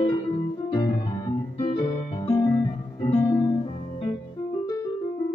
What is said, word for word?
(no speech)